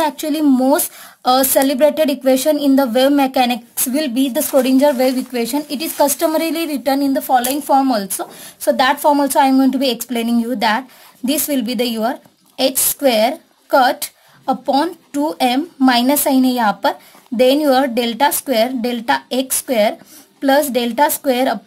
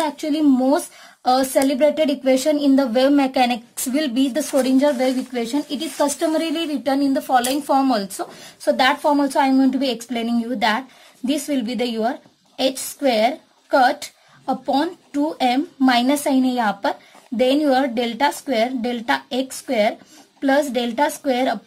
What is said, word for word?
Actually, most uh, celebrated equation in the wave mechanics will be the Schrodinger wave equation. It is customarily written in the following form also. So that form also I am going to be explaining you that this will be the your h square cut upon two m minus sign है यहाँ पर, then your delta square delta x square plus delta square